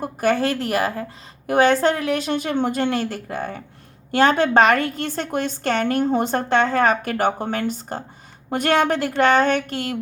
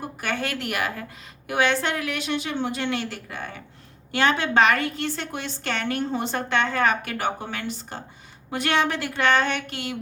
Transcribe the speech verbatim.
को कह ही दिया है कि वैसा रिलेशनशिप मुझे नहीं दिख रहा है। यहाँ पे बारीकी से कोई स्कैनिंग हो सकता है आपके डॉक्यूमेंट्स का। मुझे यहाँ पे दिख रहा है कि